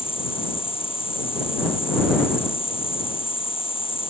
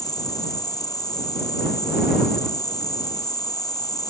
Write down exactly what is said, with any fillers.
(no speech)